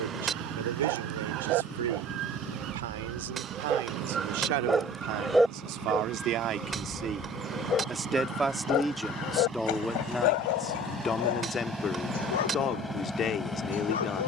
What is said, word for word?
a division range is free. Pines and pines and the shadow of pines as far as the eye can see. A steadfast legion, stalwart knights, dominant emperor, dog whose day is nearly done.